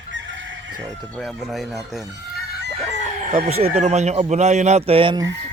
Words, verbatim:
So ito po yung abonayo natin. Tapos ito naman yung abonayo natin.